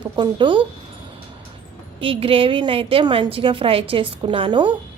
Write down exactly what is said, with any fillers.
కలుపుకుంటూ ఈ గ్రేవీని అయితే మంచిగా ఫ్రై చేసుకున్నాను.